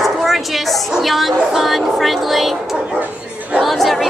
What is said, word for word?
It's gorgeous, young, fun, friendly. Loves every